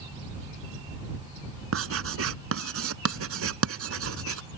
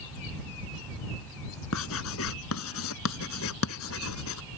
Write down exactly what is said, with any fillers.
(no speech)